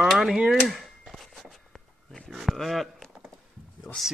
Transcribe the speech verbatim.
on here. Get rid of that. You'll see